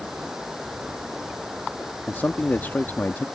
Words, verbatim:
And something that strikes my attention